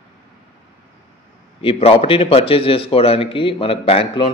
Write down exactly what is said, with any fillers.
ఈ ప్రాపర్టీని పర్చేజ్ చేసుకోవడానికి మనకు బ్యాంక్ లోన్